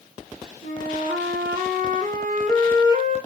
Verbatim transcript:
(no speech)